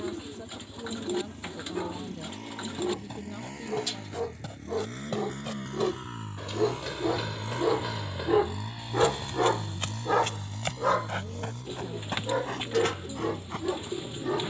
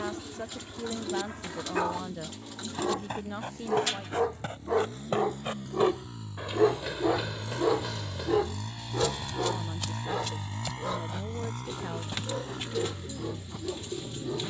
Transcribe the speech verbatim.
has such a cooling landscape on Rwanda, but he could not seem quite calm and perspective. He had no words to tell, just a feeling.